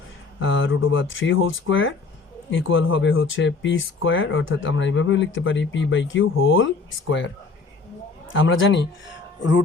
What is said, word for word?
Root over three whole square equal হবে হচ্ছে P square, অর্থাৎ আমরা এইভাবেও লিখতে পারি P by Q whole square. আমরা জানি রুট